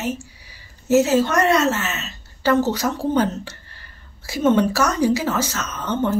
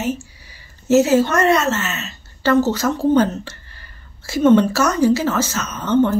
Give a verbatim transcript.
Vậy thì hóa ra là trong cuộc sống của mình, khi mà mình có những cái nỗi sợ, mọi